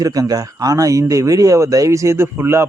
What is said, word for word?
இருக்குங்க. ஆனால் இந்த வீடியோவை தயவு செய்து ஃபுல்லாக